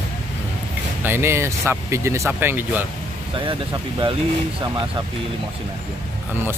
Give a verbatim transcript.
Nah ini sapi jenis apa yang dijual? Saya ada sapi Bali sama sapi limosin aja.